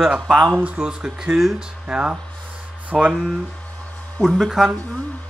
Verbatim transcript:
erbarmungslos gekillt, ja, von Unbekannten,